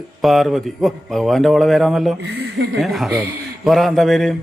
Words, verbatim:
പാർവതി. ഓ ഭഗവാന്റെ ഓളെ പേരാന്നല്ലോ. ഏഹ് അതാണ്. പറ എന്താ പേര്?